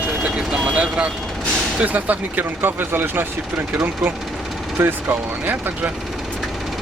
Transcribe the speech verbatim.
Tak jest na manewrach. To jest nastawnik kierunkowy, w zależności w którym kierunku to jest koło, nie? Także